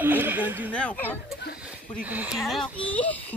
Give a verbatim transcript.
What are you gonna do now, huh? What are you gonna do now?